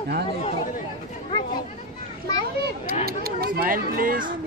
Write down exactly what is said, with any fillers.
यहाँ देखो, smile please.